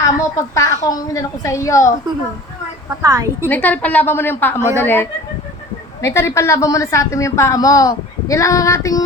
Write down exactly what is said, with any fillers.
Amo, pagpa akong inano ko sa iyo. Patay. Naitari panlaban mo na yung paa mo, dali. Naitari panlaban mo na sa atin yung paa mo. Yan lang ang ating